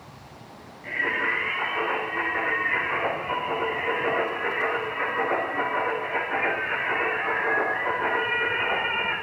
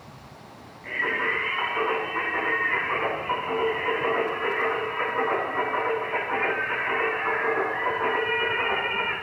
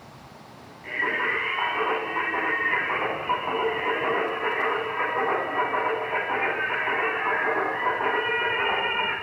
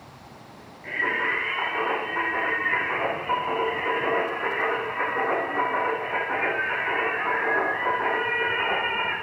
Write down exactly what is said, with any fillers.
(no speech)